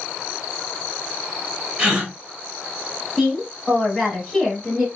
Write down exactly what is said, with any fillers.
See, or rather hear, the new...